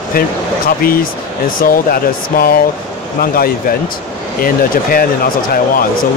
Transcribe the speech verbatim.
print copies and sold at a small manga event in Japan and also Taiwan. So